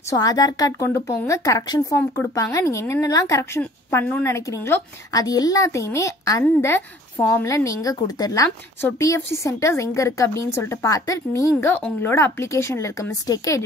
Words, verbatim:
So Aadhaar card கொண்டு போங்க, correction form கொடுப்பாங்க. நீங்கள் என்னென்னலாம் கரெக்ஷன் பண்ணணும்னு நினைக்கிறீங்களோ அது எல்லாத்தையுமே அந்த ஃபார்மில் நீங்கள் கொடுத்துடலாம். ஸோ டிஎஃப்சி சென்டர்ஸ் எங்கே இருக்குது அப்படின்னு சொல்லிட்டு பார்த்து நீங்கள் உங்களோட அப்ளிகேஷனில் இருக்க மிஸ்டேக்கை